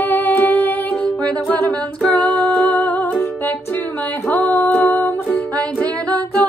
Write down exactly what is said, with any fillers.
where the watermelons grow. Back to my home I dare not go.